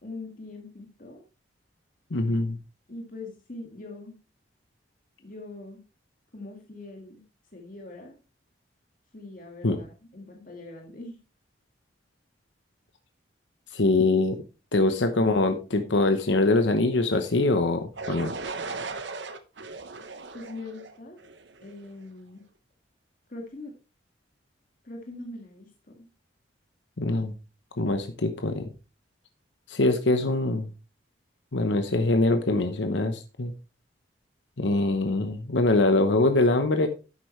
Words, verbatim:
un tiempito. Uh-huh. Y pues sí, yo, yo como fiel seguidora, fui a verla uh-huh. en pantalla grande. Sí, ¿te gusta como tipo El Señor de los Anillos o así o, o no? Pues me gusta. Eh, creo que no, creo que no me la he visto. No, como ese tipo de... Sí, es que es un... Bueno, ese género que mencionaste. Eh, bueno, la de los Juegos del Hambre